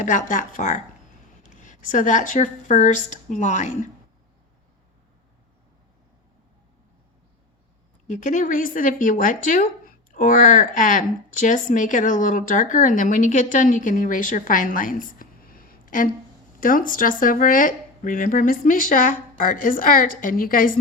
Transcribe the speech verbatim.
about that far. So that's your first line. You can erase it if you want to, or um, just make it a little darker, and then when you get done, you can erase your fine lines. And don't stress over it. Remember Miss Misha, art is art, and you guys